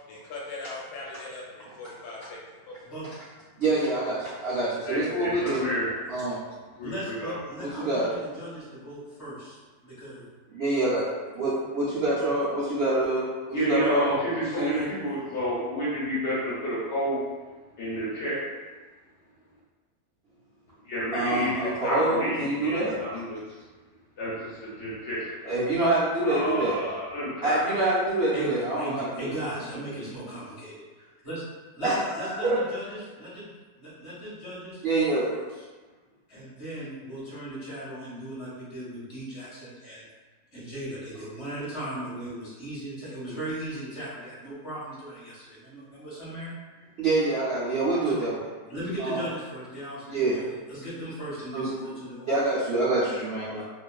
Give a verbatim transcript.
Then cut that out, pallet that up, and forty-five seconds. Boom. Yeah, yeah, I got you. I got you. So this is what we do. Um, let's let's what the judges to vote first because. Yeah, yeah. What what you got, Charles? What you got? Uh, what you got? Uh, people, so wouldn't it be better to put a code in the check? Yeah, maybe um, a code. Can you do that? That's just a suggestion. If you don't have to do that, do that. Uh, if you don't have to do that, do that. I don't have to. Hey guys, I'm making this more complicated. Let's let let let the judges let the let, let the judges. Yeah, yeah. And then we'll turn the channel and do it like we did with D Jackson and. And Jada, they did one at a time. That way it was easy to ta- it was very easy to tackle. We had no problems doing it yesterday. Remember, remember Son of Mary? Yeah, yeah, I got it. Yeah, we'll do that. Let me get the um, judges first. They yeah. Let's get them first and then we'll go to the. Yeah, I got you. I got you, man.